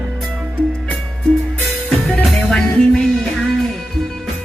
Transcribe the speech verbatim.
ในวันที่ไม่มีอ้าย